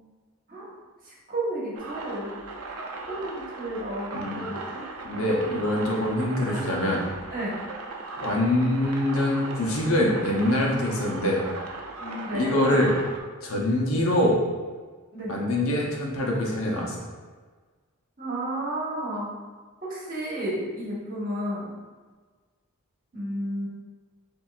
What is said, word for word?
스코어에게 투여를 네, 이건 조금 힌트를 주자면 네. 완전 구식은 옛날부터 있었는데 네. 이거를 전기로 네. 만든 게 천팔백구십사 년에 나왔어. 아, 혹시 이 제품은 음